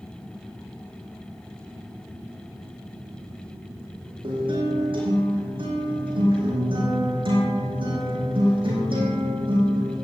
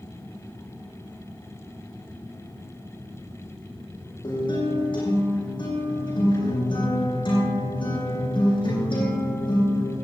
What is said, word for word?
(no speech)